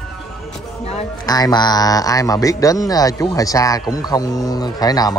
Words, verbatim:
Ai mà ai mà biết đến chú Hờ Sa cũng không thể nào mà